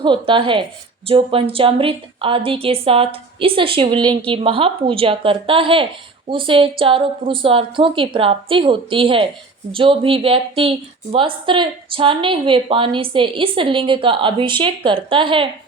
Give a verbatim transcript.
होता है। जो पंचामृत आदि के साथ इस शिवलिंग की महापूजा करता है उसे चारों पुरुषार्थों की प्राप्ति होती है। जो भी व्यक्ति वस्त्र छाने हुए पानी से इस लिंग का अभिषेक करता है